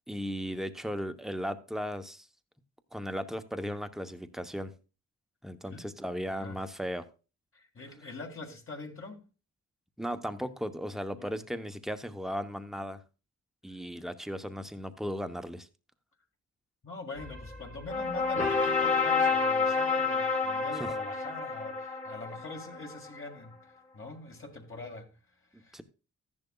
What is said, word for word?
Y de hecho el, el Atlas, con el Atlas perdieron la clasificación. Entonces todavía Ah, más feo. ¿El, el Atlas está dentro? No, tampoco. O sea, lo peor es que ni siquiera se jugaban más nada. Y las Chivas aún así no pudo ganarles. No, bueno, pues cuando menos mandan el equipo de menos organizado, le deben de bajar. A, a lo mejor ese, ese sí ganan, ¿no? Esta temporada. Sí.